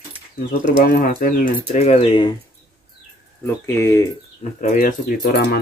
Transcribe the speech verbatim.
nosotros vamos a hacer la entrega de lo que nuestra bella suscriptora